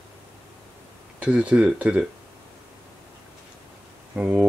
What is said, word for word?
トゥドゥトゥドゥトゥドゥ。おー。